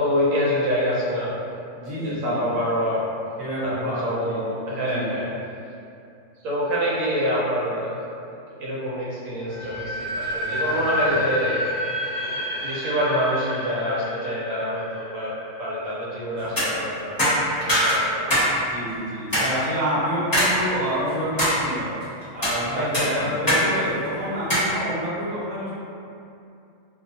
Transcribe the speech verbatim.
ঐতিহাসিক জায়গা আছে না? জি, জি। সাভাবারোয়া, হেরেনাপা। জবল হ্যাঁ, জি। হ্যাঁ। তো ওখানে গিয়ে আমার এরকম এক্সপেরিয়েন্স টা হইছে। আসলে আমার মনে হয় যে বেশিরভাগ মানুষই যারা আসতে চায় তারা হয়তো পা পারে তাদের জীবনে আসতে পারে একবার এরকম একটা। জি, জি, জি। ভাই আসলে আমিও কিন্তু আ বিষয়গুলো শুনলাম। আর ভাই আচ্ছা, আচ্ছা। তখন আমি একটা অন্যান্য ঘটনা